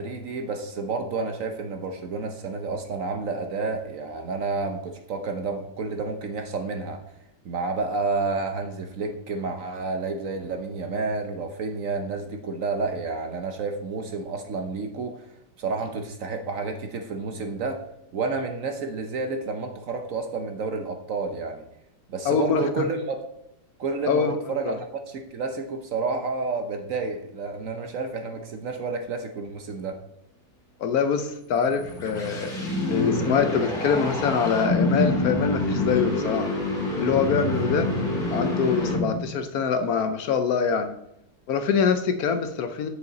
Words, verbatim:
مدريدي، بس برضو انا شايف ان برشلونة السنة دي اصلا عاملة اداء، يعني انا ما كنتش متوقع ان ده كل ده ممكن يحصل منها، مع بقى هانز فليك، مع لعيب زي لامين يامال، رافينيا، الناس دي كلها. لا يعني انا شايف موسم اصلا ليكو بصراحة، انتوا تستحقوا حاجات كتير في الموسم ده، وانا من الناس اللي زعلت لما انتوا خرجتوا اصلا من دوري الابطال يعني. بس اول مره برضو كل تكمل. ما كل ما اول بتفرج على مره ماتش الكلاسيكو بصراحة بتضايق، لان انا مش عارف احنا ما كسبناش ولا كلاسيكو الموسم ده. والله بص انت عارف آه، ان اسمها انت بتتكلم مثلا على ايمال، فايمال ما فيش زيه بصراحه. اللي هو بيعمله ده عنده سبعتاشر سنه، لا ما, ما شاء الله يعني. ورافينيا نفس الكلام، بس رافينيا